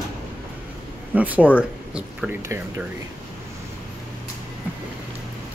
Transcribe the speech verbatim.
The floor is pretty damn dirty.